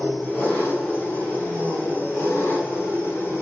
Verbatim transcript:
(no speech)